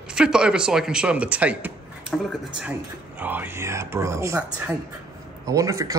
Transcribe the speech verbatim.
Flip it over so I can show them the tape. Have a look at the tape. Oh, yeah, bro. Look at all that tape. I wonder if it comes